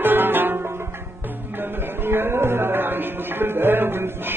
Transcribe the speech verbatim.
يا عيني بداوي